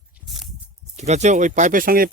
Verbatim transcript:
ঠিক আছে, ওই পাইপের সঙ্গে